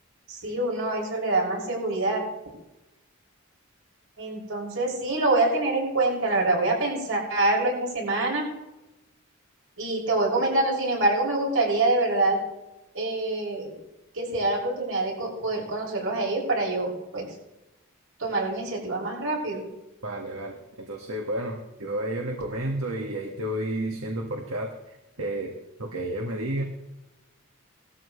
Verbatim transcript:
Sí, uno, eso le da más seguridad. Entonces, sí, lo voy a tener en cuenta, la verdad, voy a pensarlo esta semana y te voy comentando. Sin embargo, me gustaría de verdad eh, que se da la oportunidad de co- poder conocerlos a ellos para yo, pues, tomar la iniciativa más rápido. Vale, vale. Entonces, bueno, yo a ellos les comento y ahí te voy diciendo por chat eh, lo que ellos me digan.